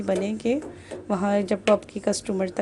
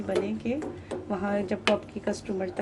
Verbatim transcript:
बने कि वहाँ जब आपकी कस्टमर